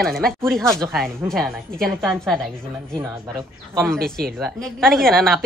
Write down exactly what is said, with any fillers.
Mas puri hot jo khani huncha na. Ikan tan sa da gizi man jino baro kom besi lua. Tani kita na napi